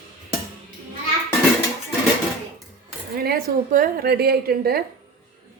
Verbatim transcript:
അങ്ങനെ soup ready ആയിട്ടുണ്ട്.